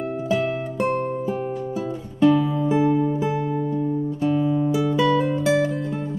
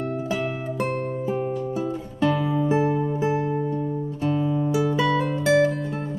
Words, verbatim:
(no speech)